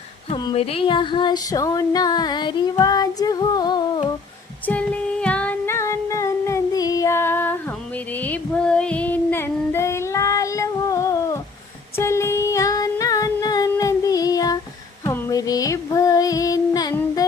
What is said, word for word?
हमरे यहाँ सोना रिवाज हो, चले आना ननदिया, हमरे भये नंदलाल हो, चले आना ननदिया, हमरे भये नंद